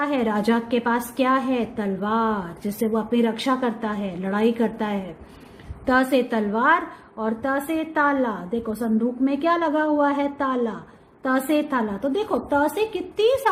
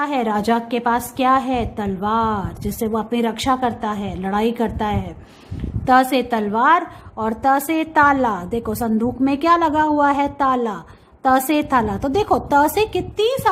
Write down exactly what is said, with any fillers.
है, राजा के पास क्या है, तलवार, जिससे वो अपनी रक्षा करता है, लड़ाई करता है। त से तलवार और त से ताला। देखो संदूक में क्या लगा हुआ है, ताला। त से ताला। तो देखो त से कितनी